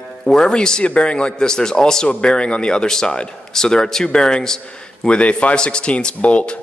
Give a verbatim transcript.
wherever you see a bearing like this, there's also a bearing on the other side. So there are two bearings with a five sixteenths bolt